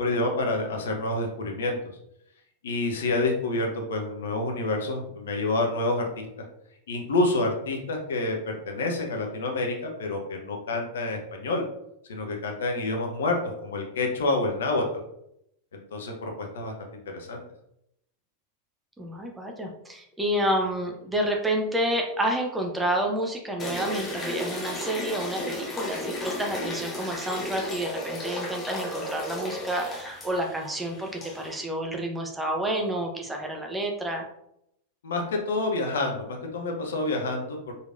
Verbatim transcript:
idioma para hacer nuevos descubrimientos. Y sí he descubierto pues nuevos universos, me ha llevado a nuevos artistas, incluso artistas que pertenecen a Latinoamérica, pero que no cantan en español, sino que cantan en idiomas muertos, como el quechua o el náhuatl. Entonces, propuestas bastante interesantes. Ay, vaya. Y, am, de repente, ¿has encontrado música nueva mientras ves una serie o una película? Si prestas atención como al soundtrack y de repente intentas encontrar la música o la canción porque te pareció el ritmo estaba bueno, o quizás era la letra. Más que todo viajando, más que todo me he pasado viajando